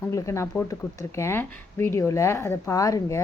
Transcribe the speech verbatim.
உங்களுக்கு நான் போட்டு கொடுத்துருக்கேன் வீடியோவில், அதை பாருங்கள்.